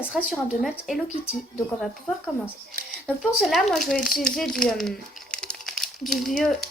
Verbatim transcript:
Ça sera sur un donut Hello Kitty. Donc on va pouvoir commencer. Donc pour cela, moi je vais utiliser du, euh, du vieux